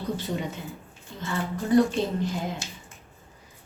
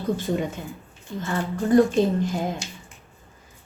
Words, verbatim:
खूबसूरत है। You have good looking hair,